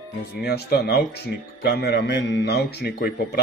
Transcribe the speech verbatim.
Ne znam ja šta, naučnik, kameramen, naučnik koji popravlja